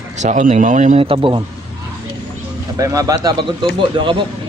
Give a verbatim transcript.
Saon ning mao ni man tabo man. Apay mga bata bagong tubo, duha ka bok.